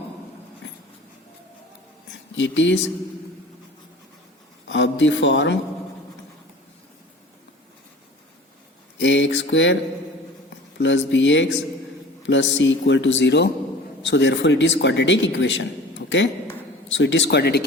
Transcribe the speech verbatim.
it is of the form ax square plus bx plus c equal to zero. So therefore it is quadratic equation. Okay, so it is quadratic